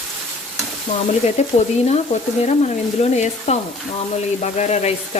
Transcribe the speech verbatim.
మామూలుగా అయితే పుదీనా కొత్తిమీర మనం ఇందులోనే వేస్తాము మామూలు ఈ బగారా రైస్